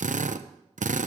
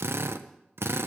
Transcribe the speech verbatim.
(no speech)